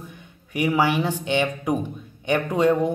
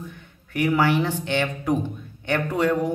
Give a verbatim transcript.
फिर minus F two, F two है वो